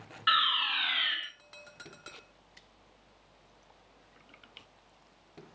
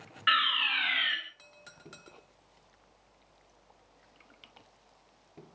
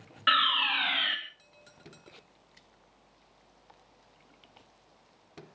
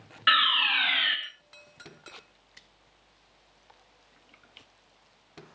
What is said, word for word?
(no speech)